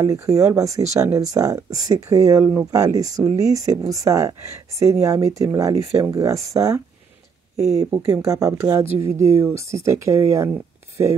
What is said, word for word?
parler créole parce que Chanel ça c'est créole nous parler sous lui, c'est pour ça Seigneur mettem là lui fait grâce ça et pour que me capable traduire vidéo Sister Carrie fait